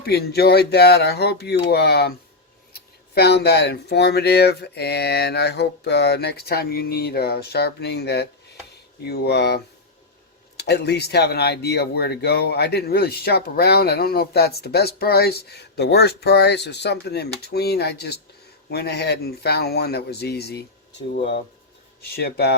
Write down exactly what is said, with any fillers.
you enjoyed that. I hope you uh, found that informative, and I hope uh, next time you need uh, sharpening that you uh, at least have an idea of where to go. I didn't really shop around. I don't know if that's the best price, the worst price, or something in between. I just went ahead and found one that was easy to uh, ship out.